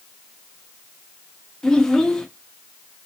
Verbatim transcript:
Oui, oui.